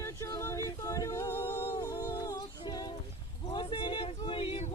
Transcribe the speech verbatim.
чоловіколюбче, в озері твоїх